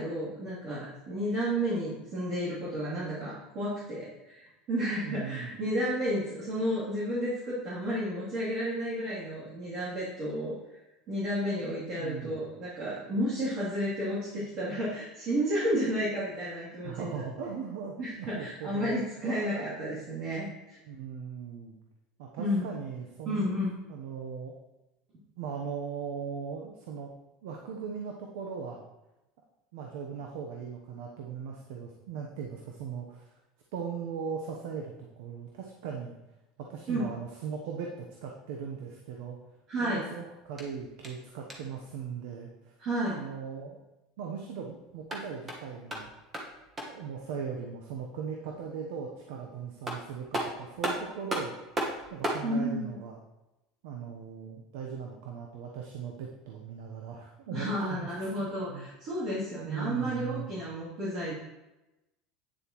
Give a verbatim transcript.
を、なんか、にだんめに積んでいることがなんだか怖くて、なんか、うん。にだんめにつその自分で作ったあまりに持ち上げられないぐらいのにだんベッドをにだんめに置いてあると、うん。なんか、もし外れて落ちてきたら死んじゃうんじゃないかみたいな気持ちになって、なるほあんまりど。使えなかったですね。うん。まあ、うん。確かに、そん、うんうん。あの、まあ、あの、その枠組みのところは、まあ、丈夫な方がいいのかなと思いますけど、なんていうんですか、その、布団を支えるところ、確かに、私うん。もあの、スノコベッド使ってるんですけど、それはい。はすごく軽い系使ってますんで、あはい。の、まあ、むしろ木材自体の重さよりも、その組み方でどう力分散するかとか、そういうところをやっぱう考えるのん。が、あの、大事なのかなと、私のベッドを見ながら思ってああ、なるいます。ほど。そうですよね。うあんまり大ん。きな木材